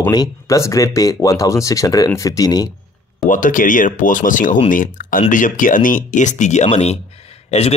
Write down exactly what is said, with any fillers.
plus grade pay one thousand six hundred and fifty knee water career post मसिंग अहुम knee unreserved की अनी S T की अमनी